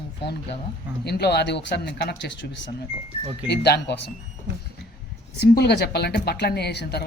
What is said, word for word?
Phone కదా ఇంట్లో అది ఒకసారి నేను కనెక్ట్ చేసి చూపిస్తాను మీకు. ఇది దానికోసం సింపుల్గా చెప్పాలంటే బట్టలన్నీ వేసిన తర్వాత